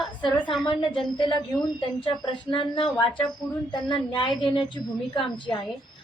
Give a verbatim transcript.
सर्वसामान्य जनतेला घेऊन त्यांच्या प्रश्नांना वाचा फोडून त्यांना न्याय देण्याची भूमिका आमची आहे।